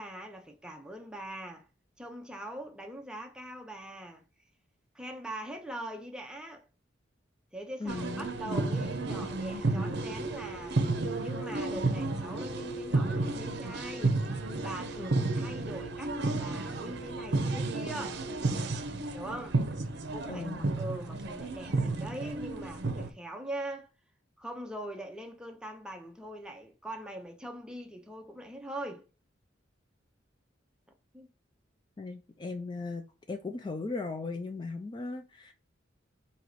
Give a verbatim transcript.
là phải cảm ơn bà, trông cháu đánh giá cao bà, khen bà hết lời đi đã. Thế thế xong bắt đầu nhỏ nhẹ rón rén là nhưng mà lần này cháu là những cái giỏi của con trai, bà thường thay đổi cách của bà như thế này thế kia, đúng không? Cũng phải ừ, mà phải lại đẹp ở đấy, nhưng mà phải khéo nha, không rồi lại lên cơn tam bành thôi, lại con mày mày trông đi thì thôi cũng lại hết hơi. Em em cũng thử rồi nhưng mà không có